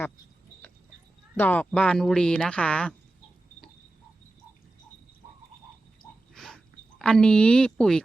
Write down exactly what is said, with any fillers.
กับดอกบานบุรีนะคะอันนี้ปุ๋ย